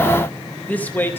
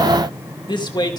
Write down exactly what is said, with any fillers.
this way